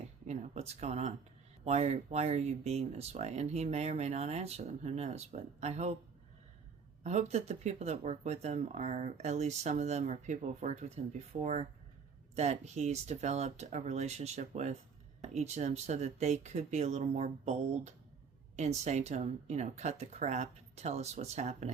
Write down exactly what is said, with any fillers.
you know, what's going on? Why are, why are you being this way? And he may or may not answer them, who knows? But I hope, I hope that the people that work with him are, at least some of them are people who've worked with him before, that he's developed a relationship with each of them so that they could be a little more bold in saying to him, you know, cut the crap, tell us what's happening.